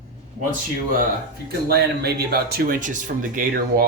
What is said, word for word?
Once you, uh, if you can land maybe about two inches from the gator wall,